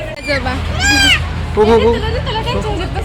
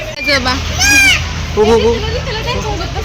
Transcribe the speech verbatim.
बघू